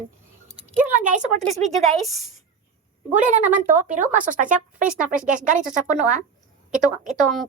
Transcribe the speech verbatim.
Yun lang guys, support this video guys. Gulay lang naman to, pero masustansya. Fresh na fresh guys. Galing sa puno ah. Itong, itong